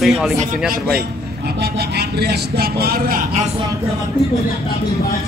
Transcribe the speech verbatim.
oli mesinnya terbaik. Apakah Andreas Damara asal Jawa Timur yang kami baca?